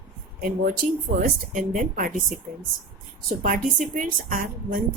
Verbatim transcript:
and watching first and then participants. So participants are one